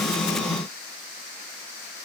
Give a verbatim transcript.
(no speech)